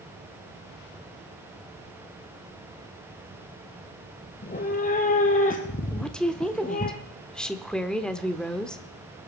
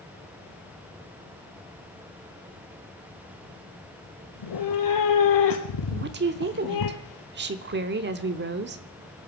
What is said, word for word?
"What do you think of it?" she queried as we rose.